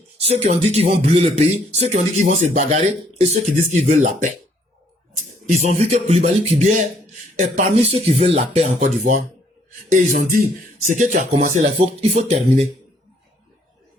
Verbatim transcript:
Ceux qui ont dit qu'ils vont brûler le pays, ceux qui ont dit qu'ils vont se bagarrer et ceux qui disent qu'ils veulent la paix. Ils ont vu que Koulibaly Kubier est parmi ceux qui veulent la paix en Côte d'Ivoire. Et ils ont dit, ce que tu as commencé là, il faut, il faut terminer.